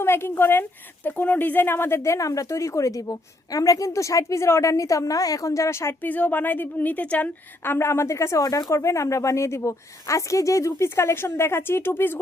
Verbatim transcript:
Making করেন, কোনো design আমাদের দেন, আমরা তৈরি করে দিব। আমরা কিন্তু ষাট পিসের অর্ডার নিতাম না, এখন যারা ষাট পিসেও বানাই নিতে চান আমরা আমাদের কাছে অর্ডার করবেন, আমরা বানিয়ে দিব। আজকে যে দু পিস কালেকশন দেখাচ্ছি, টু পিস